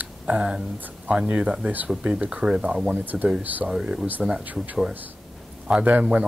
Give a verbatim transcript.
and I knew that this would be the career that I wanted to do, so it was the natural choice. I then went